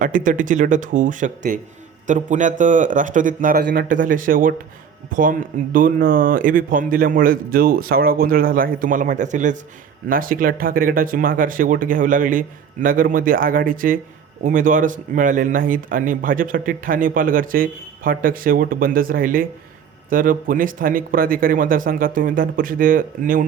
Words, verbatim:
अटीतटीची लढत होऊ शकते. तर पुण्यात राष्ट्रवादीत नाराजी नाट्य झाले. शेवट फॉर्म दोन ए बी फॉर्म दिल्यामुळे जो सावळा गोंधळ झाला आहे तुम्हाला माहीत असेलच. नाशिकला ठाकरे गटाची माघार शेवट घ्यावी लागली. नगरमध्ये आघाडीचे उमेदवारच मिळालेले नाहीत आणि भाजपसाठी ठाणे पालघरचे फाटक शेवट बंदच राहिले. तर पुणे स्थानिक प्राधिकारी मतदारसंघातून विधान परिषदे निवडणूक